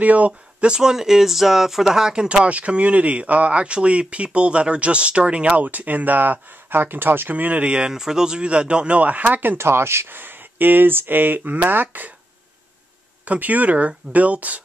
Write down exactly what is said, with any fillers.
Video. This one is uh, for the Hackintosh community, uh, actually people that are just starting out in the Hackintosh community. And for those of you that don't know, a Hackintosh is a Mac computer built